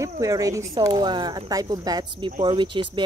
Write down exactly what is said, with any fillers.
We already saw uh, a type of bats before, which is very